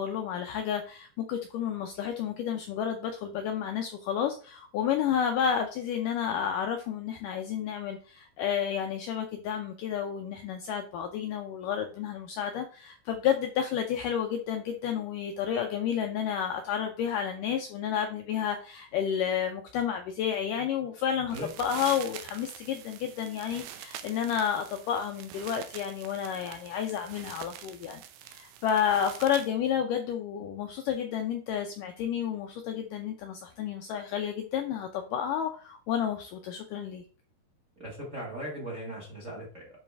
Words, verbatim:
بادوّر لهم على حاجة ممكن تكون من مصلحتهم وكده، مش مجرد بادخل باجمّع ناس وخلاص، ومنها بقى أبتدي إن أنا أعرّفهم إن إحنا عايزين نعمل آآ يعني شبكة دعم كده، وإن إحنا نساعد بعضينا والغرض منها المساعدة. فبجد الدخلة دي حلوة جدًا، جدًا، وطريقة جميلة إن أنا أتعرّف بيها على الناس، وإن أنا أبني بيها المجتمع بتاعي يعني، وفعلًا هاطبّقها واتحمست جدًا، جدًا يعني إن أنا أطبّقها من دلوقتي يعني، وأنا يعني عايزة أعملها على طول يعني. فأفكارك جميلة بجد، ومبسوطة جدًا إن أنت سمعتني، ومبسوطة جدًا إن أنت نصحتني نصايح غالية جدًا، هاطبّقها وأنا مبسوطة. شكرًا ليك. لا شكر على واجب، وأنا هنا عشان أساعدِك في أي وقت.